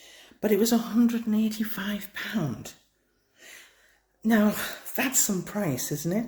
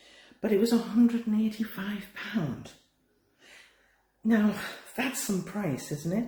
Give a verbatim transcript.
but it was one hundred and eighty-five pounds. Now, that's some price, isn't it?